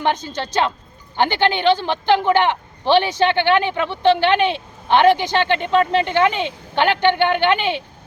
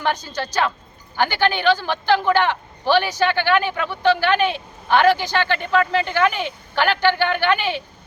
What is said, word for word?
విమర్శించి వచ్చాం. అందుకని ఈరోజు మొత్తం కూడా పోలీస్ శాఖ కానీ ప్రభుత్వం కానీ ఆరోగ్య శాఖ డిపార్ట్మెంట్ కానీ కలెక్టర్ గారు కానీ